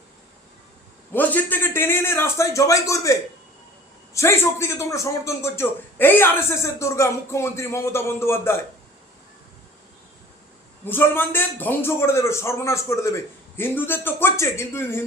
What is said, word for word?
মসজিদ থেকে টেনে এনে রাস্তায় জবাই করবে, সেই শক্তিকে তোমরা সমর্থন করছো। এই আরএসএস এর দুর্গা মুখ্যমন্ত্রী মমতা বন্দ্যোপাধ্যায় মুসলমানদের ধ্বংস করে দেবে, সর্বনাশ করে দেবে। হিন্দুদের তো করছে, কিন্তু